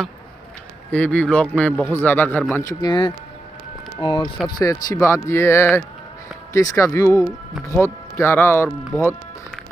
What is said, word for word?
A B block में बहुत ज़्यादा घर बन चुके हैं और सबसे अच्छी बात यह है कि इसका व्यू बहुत प्यारा और बहुत